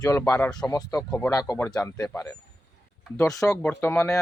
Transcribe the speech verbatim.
জল বাড়ার সমস্ত খবরাখবর জানতে পারেন। দর্শক, বর্তমানে